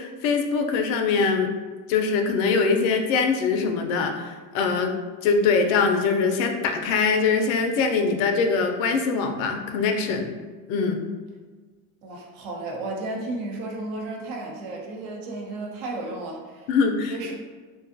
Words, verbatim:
Facebook 上面就是可能有一些兼职什么的，呃，就对，这样子就是先打开，就是先建立你的这个关系网吧，connection，嗯。哇，好嘞！我今天听你说这么多，真是太感谢了，这些建议真的太有用了。这是